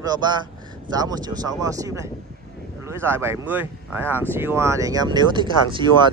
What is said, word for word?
R ba giá một triệu sáu bao ship này, lưỡi dài bảy mươi. Đấy, hàng Siwa thì anh em nếu thích hàng Siwa